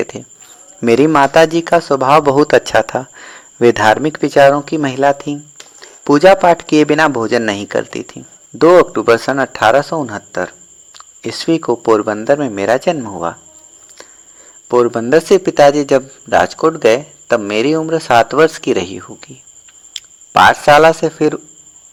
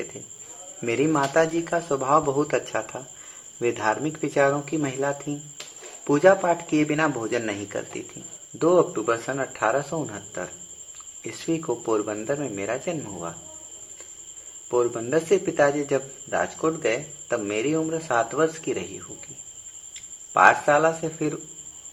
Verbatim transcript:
थे। मेरी माताजी का स्वभाव बहुत अच्छा था। वे धार्मिक विचारों की महिला थीं। पूजा पाठ किए बिना भोजन नहीं करती थीं। दो अक्टूबर सन अठारह सौ उनहत्तर ईस्वी को पोरबंदर में मेरा जन्म हुआ। पोरबंदर से पिताजी जब राजकोट गए तब मेरी उम्र सात वर्ष की रही होगी। पाठशाला से फिर